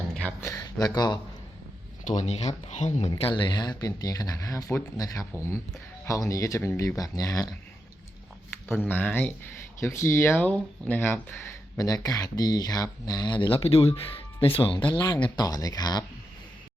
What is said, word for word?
ครับแล้วก็ตัวนี้ครับห้องเหมือนกันเลยฮะเป็นเตียงขนาดห้าฟุตนะครับผมห้องนี้ก็จะเป็นวิวแบบนี้ฮะต้นไม้เขียวๆนะครับบรรยากาศดีครับนะเดี๋ยวเราไปดูในส่วนของด้านล่างกันต่อเลยครับ